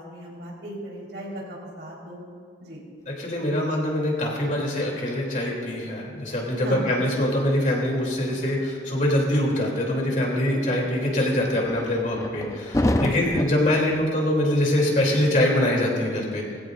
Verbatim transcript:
में हम बातें करें, चाय का कप साथ हो। जी। एक्चुअली मेरा मानना है मैंने काफ़ी बार जैसे अकेले चाय पी है। जैसे अपने जब मैं हाँ, फैमिलीज़ में होता हूँ, मेरी फैमिली मुझसे जैसे सुबह जल्दी उठ जाते हैं, तो मेरी फैमिली चाय पी के चले जाते हैं अपने-अपने वर्क पे। लेकिन जब मैं लेट उठता हूँ, तो मेरे लिए जैसे स्पेशली चाय बनाई जाती है घर पे।